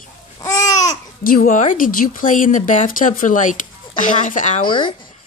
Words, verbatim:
You are? Did you play in the bathtub for like a half hour?